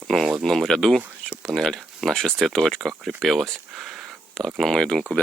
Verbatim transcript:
ну, в одному ряду, щоб панель на шести точках кріпилась. Так, на мою думку, буде